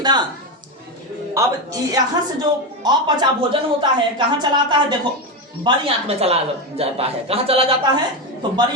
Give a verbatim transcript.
ना। अब यहाँ से जो अपचा भोजन होता है कहाँ चला आता है, देखो बड़ी आंत में चला जाता है। कहाँ चला जाता है, तो बड़ी